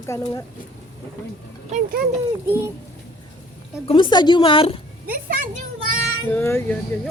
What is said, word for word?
Kano nga? Kumusta, Jumar? This is Jumar. Yan, yan, yan.